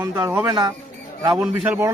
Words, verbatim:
আর হবে না, রাবণ বিশাল বড়